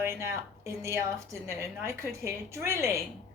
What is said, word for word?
Going out in the afternoon, I could hear drilling